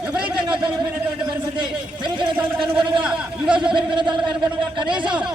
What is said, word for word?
విపరీతంగా పెరిగిపోయినటువంటి పరిస్థితి. పెరిగిన దానికి అనుగుణంగా ఈ రోజు పెరిగిన దానికి అనుగుణంగా కనీసం